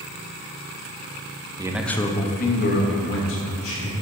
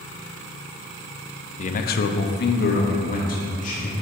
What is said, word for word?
The inexorable finger of winter.